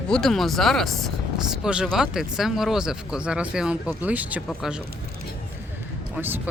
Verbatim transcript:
Будемо зараз споживати це морозивко. Зараз я вам поближче покажу. Ось